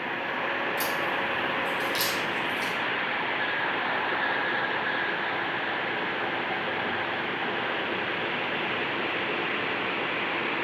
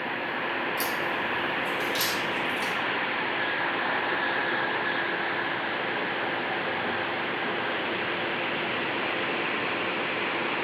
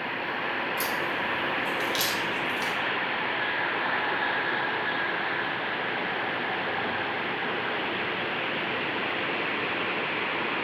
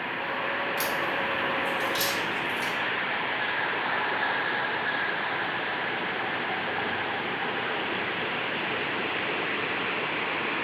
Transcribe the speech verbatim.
(no speech)